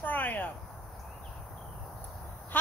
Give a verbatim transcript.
triumph.